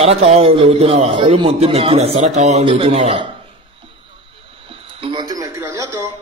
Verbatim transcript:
Saraka o tona wa, o le monte mekira, saraka o le tona wa. Monte mekira, nyato.